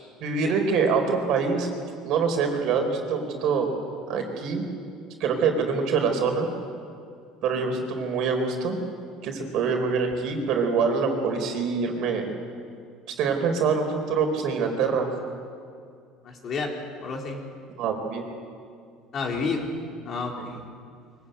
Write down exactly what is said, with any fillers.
Vivir de que a otro país, no lo sé, porque la verdad me siento a gusto aquí. Creo que depende mucho de la zona, pero yo me siento muy a gusto, que se puede vivir muy bien aquí, pero igual a lo mejor y sí irme, pues tenía pensado en un futuro, pues en Inglaterra, A estudiar, o algo así. a vivir. Ah, a vivir. Ah, okey.